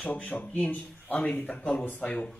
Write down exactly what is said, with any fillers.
sok-sok kincs, amit itt a kalózhajók